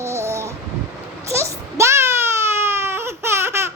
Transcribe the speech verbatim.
Just